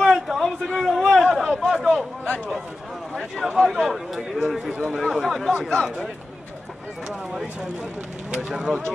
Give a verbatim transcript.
Vuelta, vamos a sacar una vuelta. Paco, Nacho. Tranquilo, Paco. Puede ser Rochi.